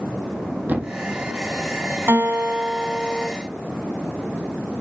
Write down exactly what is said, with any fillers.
(no speech)